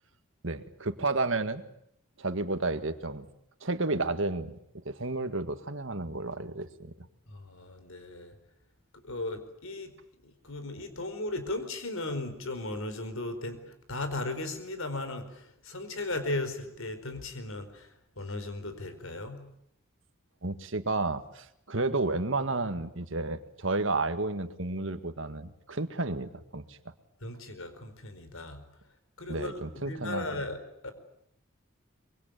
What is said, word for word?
네, 급하다면은 자기보다 이제 좀 체급이 낮은 이제 생물들도 사냥하는 걸로 알려져 있습니다. 아, 네. 그, 어, 이, 그, 이 동물의 덩치는 좀 어느 정도 된, 다 다르겠습니다만은 성체가 되었을 때 덩치는 어느 정도 될까요? 덩치가 그래도 웬만한 이제 저희가 알고 있는 동물들보다는 큰 편입니다, 덩치가. 덩치가 큰 편이다. 네, 좀 그러면 튼튼하고. 우리나라